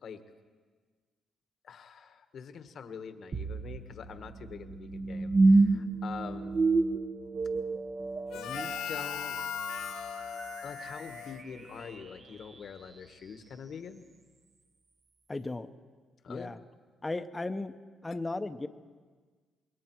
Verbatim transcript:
like, this is gonna sound really naive of me because I'm not too big in the vegan game. Um, you don't, like, how vegan are you? Like, you don't wear leather shoes kind of vegan? I don't. Oh, yeah. I, I'm, I'm not against